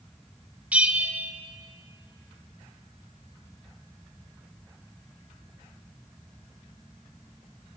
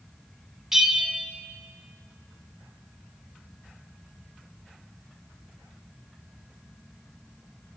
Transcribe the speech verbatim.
(no speech)